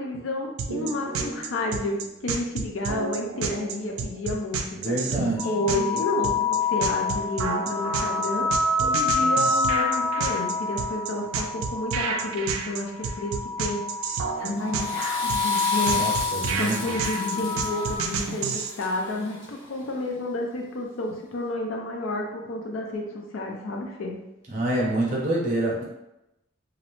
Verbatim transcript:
televisão e no máximo rádio, que a gente ligava, interagia, pedia música. Verdade. Hoje não, você abre no Instagram, todo dia é uma diferença, e as coisas elas passam com muita rapidez, então eu acho que é por isso que tem essa mais de gente louca, de gente conectada, por conta mesmo dessa exposição se tornou ainda maior por conta das redes sociais, sabe, Fê? Ah, é muita doideira.